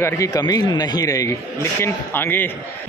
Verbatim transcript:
रोजगार की कमी नहीं रहेगी। लेकिन आगे